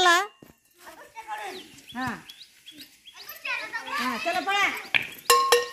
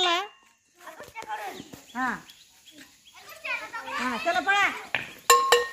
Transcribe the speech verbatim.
हाँ हाँ चलो पळा।